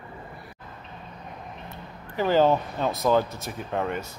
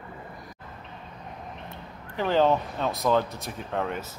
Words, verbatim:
Here we are outside the ticket barriers.